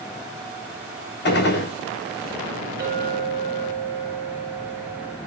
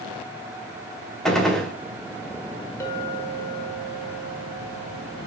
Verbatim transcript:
(no speech)